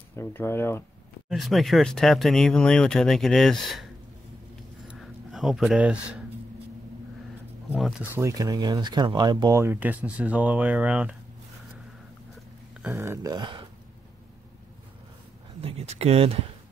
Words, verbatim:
They were dried out. Just make sure it's tapped in evenly, which I think it is. I hope it is. I want this leaking again. Just kind of eyeball your distances all the way around. And uh, I think it's good.